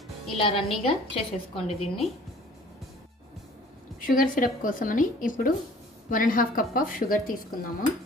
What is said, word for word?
ఇలా రన్నీగా చేసేసుకోండి దీన్ని. షుగర్ సిరప్ కోసమని ఇప్పుడు one and half cup of sugar తీసుకుందాము.